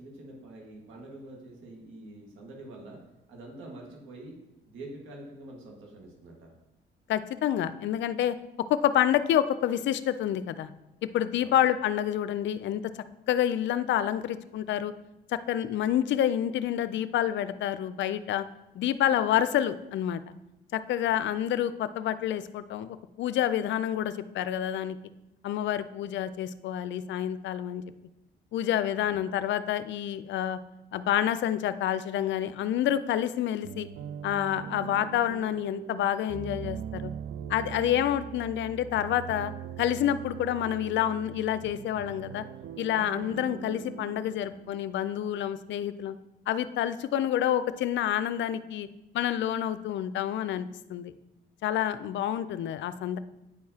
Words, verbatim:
చిన్న చిన్న ఈ పండుగల్లో చేసే ఈ సందడి వల్ల అదంతా మర్చిపోయి దీర్ఘకాలికంగా మనకు సంతోషాన్ని ఇస్తుందంటారు. ఖచ్చితంగా. ఎందుకంటే ఒక్కొక్క పండగకి ఒక్కొక్క విశిష్టత ఉంది కదా! ఇప్పుడు దీపావళి పండగ చూడండి. ఎంత చక్కగా ఇల్లంతా అలంకరించుకుంటారు. చక్క మంచిగా ఇంటి నిండా దీపాలు పెడతారు. బయట దీపాల వరసలు అన్నమాట. చక్కగా అందరూ కొత్త బట్టలేసుకోవటం, ఒక పూజా విధానం గూడా చెప్పారు గదా! దానికి. అమ్మవారి పూజ చేసుకోవాలి సాయంకాలం అని చెప్పి. పూజా విధానం తర్వాత ఈ ఆహ్, బాణాసంచా కాల్చడం గాని, అందరూ కలిసిమెలిసి ఆహ్, ఆ వాతావరణాన్ని ఎంత బాగా ఎంజాయ్ జేస్తారు. అది అది ఏమవుతుందంటే అండి తర్వాత కలిసినప్పుడు కూడా మనం ఇలా ఉన్ ఇలా చేసేవాళ్ళం గదా! ఇలా అందరం కలిసి పండగ జరుపుకొని బంధువులం, స్నేహితులం అవి తలుచుకొని గూడా ఒక చిన్న ఆనందానికి మనం లోనవుతూ ఉంటాము అని అనిపిస్తుంది. చాలా బావుంటుంది ఆ సందర్భం.